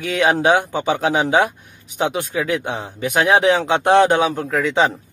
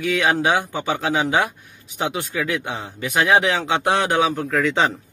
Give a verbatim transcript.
Bagi Anda, paparkan Anda status kredit. Nah, biasanya ada yang kata dalam pengkreditan.